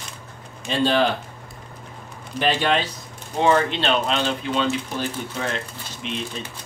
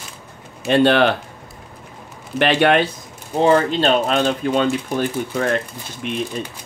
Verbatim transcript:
and uh, bad guys, or, you know, I don't know if you want to be politically correct, you should be